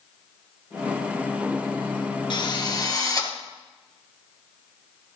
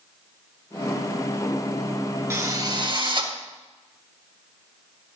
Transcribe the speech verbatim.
(no speech)